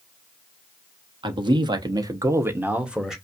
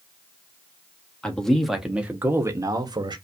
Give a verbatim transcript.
I believe I can make a go of it now for a